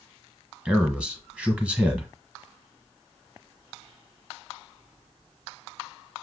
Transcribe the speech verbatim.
Aramis shook his head.